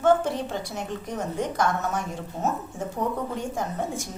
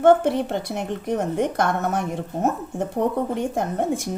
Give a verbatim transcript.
ரொம்ப பெரிய பிரச்சனைகளுக்கு வந்து காரணமாக இருக்கும். இதை போக்கக்கூடிய தன்மை இந்த சின்ன